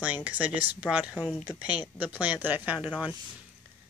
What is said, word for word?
because I just brought home the paint, the plant that I found it on.